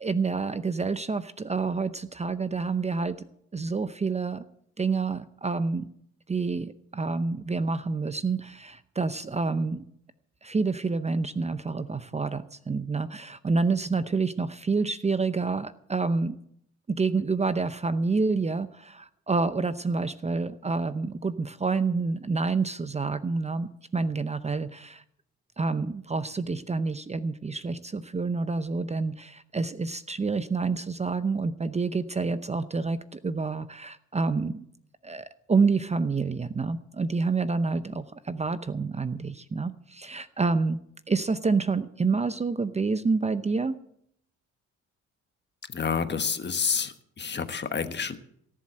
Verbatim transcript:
In der Gesellschaft, äh, heutzutage, da haben wir halt so viele Dinge, ähm, die, ähm, wir machen müssen, dass, ähm, viele, viele Menschen einfach überfordert sind, ne? Und dann ist es natürlich noch viel schwieriger, ähm, gegenüber der Familie, äh, oder zum Beispiel, ähm, guten Freunden nein zu sagen, ne? Ich meine, generell ähm, brauchst du dich da nicht irgendwie schlecht zu fühlen oder so, denn es ist schwierig, nein zu sagen. Und bei dir geht's ja jetzt auch direkt über ähm, äh, um die Familie, ne? Und die haben ja dann halt auch Erwartungen an dich, ne? Ähm, ist das denn schon immer so gewesen bei dir? Ja, das ist ich habe schon eigentlich schon